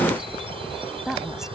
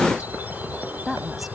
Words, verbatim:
That must